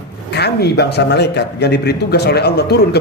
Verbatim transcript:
Kami bangsa malaikat yang diberi tugas oleh Allah turun ke